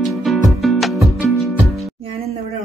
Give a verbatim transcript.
ഞാനിന്നിവിടെ